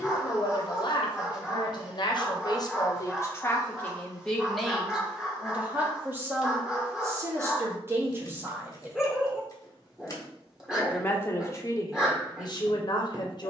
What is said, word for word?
I don't know whether to laugh and compare it to the National Baseball League's trafficking in big names or to hunt for some sinister danger sign hidden. Your method of treating him, you would not have joined